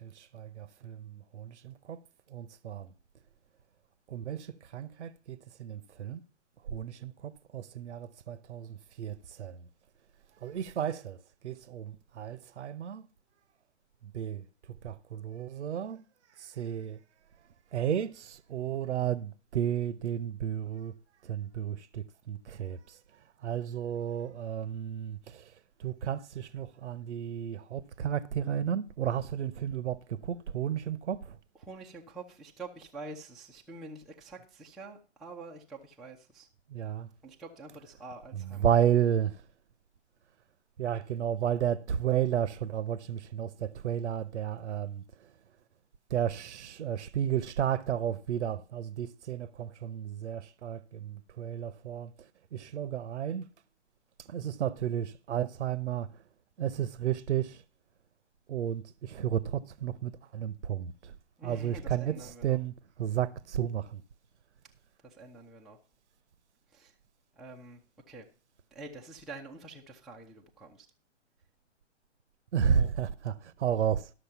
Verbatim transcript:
Til Schweiger-Film Honig im Kopf. Und zwar, um welche Krankheit geht es in dem Film Honig im Kopf aus dem Jahre zweitausendvierzehn? Also ich weiß es. Geht es um Alzheimer, B. Tuberkulose, C. AIDS oder D. den berühmten, berüchtigsten Krebs? Also, ähm, du kannst dich noch an die Hauptcharaktere erinnern? Oder hast du den Film überhaupt geguckt? Honig im Kopf? Honig im Kopf, ich glaube, ich weiß es. Ich bin mir nicht exakt sicher, aber ich glaube, ich weiß es. Ja. Und ich glaube, die Antwort ist A, Alzheimer. Weil, ja genau, weil der Trailer schon, da wollte ich nämlich hinaus, der Trailer, der, ähm, der äh, spiegelt stark darauf wider. Also die Szene kommt schon sehr stark im Trailer vor. Ich logge ein. Es ist natürlich Alzheimer. Es ist richtig. Und ich führe trotzdem noch mit einem Punkt. Also ich kann jetzt den Sack zumachen. Das ändern wir noch. Ähm, okay. Ey, das ist wieder eine unverschämte Frage, die du bekommst. Hau raus.